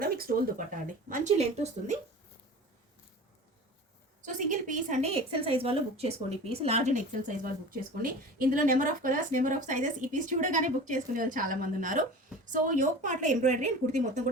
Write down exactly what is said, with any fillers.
మీకు స్టోల్ దుపట్టా అండి, మంచి లెంత్ వస్తుంది. సో సింగిల్ పీస్ అండి, ఎక్సెల్ సైజ్ వాళ్ళు బుక్ చేసుకోండి. Piece large and XL size వాళ్ళు బుక్ చేసుకోండి. ఇందులో number of colours, number of sizes, ఈ పీస్ చూడగానే బుక్ చేసుకునే వాళ్ళు చాలా మంది ఉన్నారు. సో యోక్ పార్ట్లో ఎంబ్రాయిడరీ అండ్ కుర్తీ మొత్తం